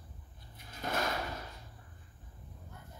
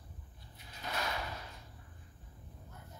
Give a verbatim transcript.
(no speech)